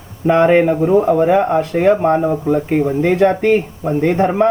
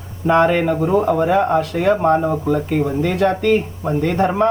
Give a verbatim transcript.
ನಾರಾಯಣ ಗುರು ಅವರ ಆಶಯ ಮಾನವ ಕುಲಕ್ಕೆ ಒಂದೇ ಜಾತಿ ಒಂದೇ ಧರ್ಮ